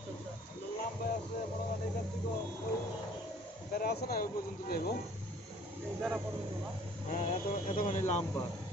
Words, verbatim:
লম্বা আছে মনে হয় এখান থেকে ওই বেড়া আছে না ওই পর্যন্ত যাইব এই বেড়া পর্যন্ত না হ্যাঁ এত এতখানি লম্বা